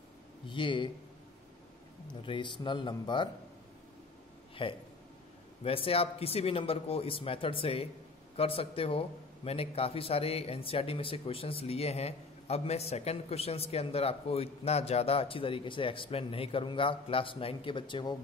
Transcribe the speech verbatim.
ये rational number है। वैसे आप किसी भी नंबर को इस मेथड से कर सकते हो। मैंने काफ़ी सारे एनसीईआरटी में से क्वेश्चंस लिए हैं। अब मैं सेकंड क्वेश्चंस के अंदर आपको इतना ज़्यादा अच्छी तरीके से एक्सप्लेन नहीं करूँगा। क्लास नाइन के बच्चे हो